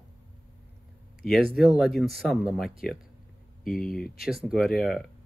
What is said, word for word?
Я сделал один сам на макет. И, честно говоря,